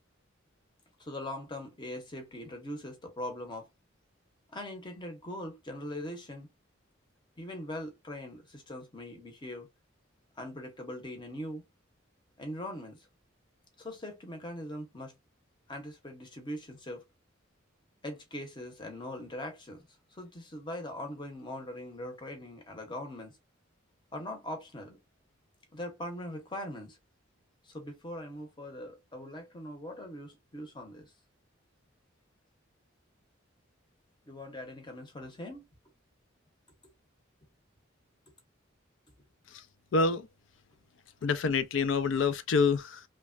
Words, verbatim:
So the long-term A I safety introduces the problem of unintended goal generalization. Even well-trained systems may behave unpredictability in a new environments. So safety mechanisms must anticipate distribution shift, edge cases, and null interactions. So this is why the ongoing monitoring, retraining, and the governments are not optional. They are permanent requirements. So before I move further, I would like to know what are views, views on this. You want to add any comments for the same? Well, definitely, you know, I would love to